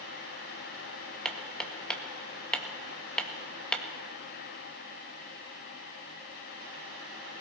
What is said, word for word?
(no speech)